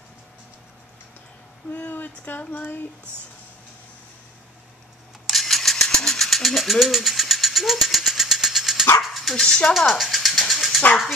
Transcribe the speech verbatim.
Woo, it's got lights. And it moves. Look. Oh, shut up, Sophie.